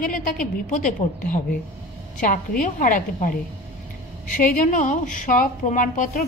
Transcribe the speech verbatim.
গেলে তাকে বিপদে পড়তে হবে, চাকরিও হারাতে পারে। সেই জন্য সব প্রমাণপত্র